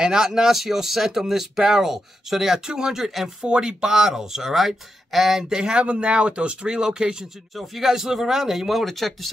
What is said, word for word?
and Atanasio sent them this barrel. So they got two hundred forty bottles, all right? And they have them now at those three locations. So if you guys live around there, you might want to check this out.